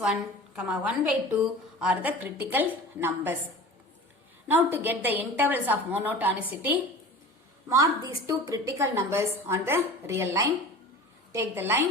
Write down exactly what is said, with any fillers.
one comma one by two are the critical numbers. Now to get the intervals of monotonicity, mark these two critical numbers on the real line. Take the line.